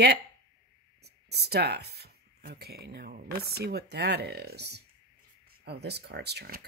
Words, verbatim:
Get stuff. Okay, now let's see what that is. Oh, this card's trying to